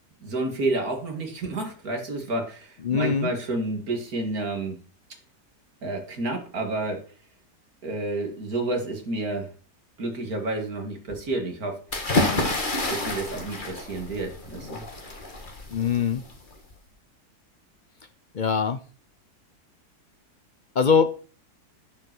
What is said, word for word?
so 'n Fehler auch noch nicht gemacht, weißt du? Es war manchmal Mhm. schon 'n bisschen, ähm, äh, knapp, aber, äh, so was ist mir glücklicherweise noch nicht passiert. Ich hoffe, dass mir das auch nicht passieren wird, weißt du? Mhm. Ja. Also